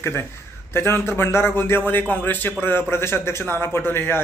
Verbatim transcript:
आहे. त्याच्यानंतर भंडारा गोंदियामध्ये काँग्रेसचे प्र प्रदेशाध्यक्ष नाना पटोले हे